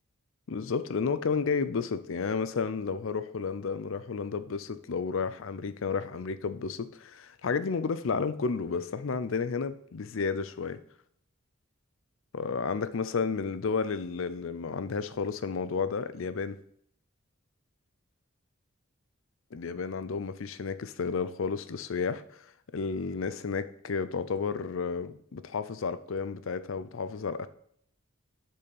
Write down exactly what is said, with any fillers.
بالظبط، لان هو كمان جاي يتبسط. يعني أنا مثلا لو هروح هولندا انا رايح هولندا اتبسط، لو رايح امريكا انا رايح امريكا اتبسط. الحاجات دي موجودة في العالم كله، بس احنا عندنا هنا بزيادة شوية. عندك مثلا من الدول اللي اللي ما عندهاش خالص الموضوع ده اليابان. اليابان عندهم ما فيش هناك استغلال خالص للسياح. الناس هناك تعتبر بتحافظ على القيم بتاعتها وبتحافظ على